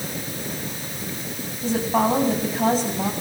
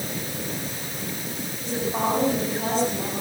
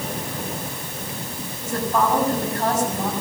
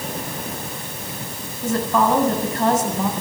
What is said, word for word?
Does it follow that because of